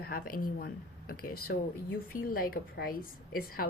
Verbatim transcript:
have anyone. Okay, so you feel like a prize is how